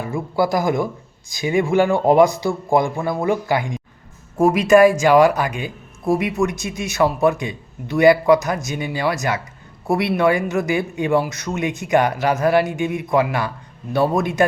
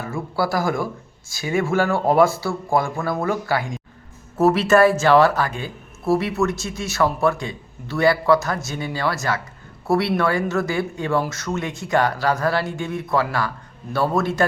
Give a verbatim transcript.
রূপকথা হলো ছেলে ভুলানো অবাস্তব কল্পনামূলক কাহিনী। কবিতায় যাওয়ার আগে কবি পরিচিতি সম্পর্কে দু এক কথা জেনে নেওয়া যাক। কবি নরেন্দ্র দেব এবং সুলেখিকা রাধারানী দেবীর কন্যা নবনীতা